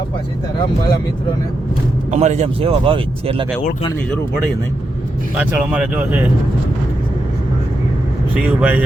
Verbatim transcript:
બાપા સીતારામ વાલા મિત્રોને અમારે જેમ સેવા ભાવી છે એટલે કઈ ઓળખાણની જરૂર પડે નહીં. પાછળ અમારે જો છે શિવભાઈ